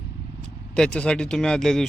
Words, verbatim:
त्याच्यासाठी तुम्ही आदल्या दिवशी